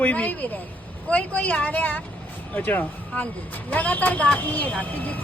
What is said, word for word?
ਕੋਈ ਵੀ ਕੋਈ ਕੋਈ ਆ ਰਿਹਾ। ਅੱਛਾ ਹਾਂਜੀ, ਲਗਾਤਾਰ ਗਾਹਕ ਨਹੀਂ ਹੈਗਾ ਕਿ